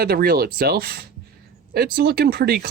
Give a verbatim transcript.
The reel itself, it's looking pretty clean.